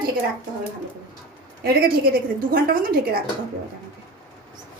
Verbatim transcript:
ঢেকে রাখতে হবে ভালো করে, এটাকে ঢেকে রেখে দু ঘন্টার মতন ঢেকে রাখতে হবে আমাকে।